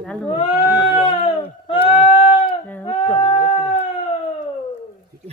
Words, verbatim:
Lalu